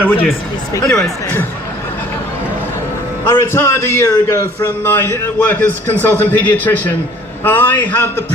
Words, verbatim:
Would you? Anyway, I retired a year ago from my work as consultant paediatrician. I had the